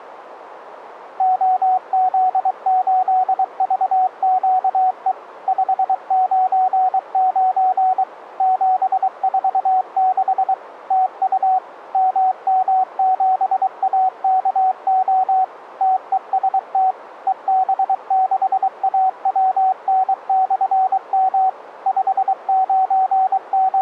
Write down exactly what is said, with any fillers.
(no speech)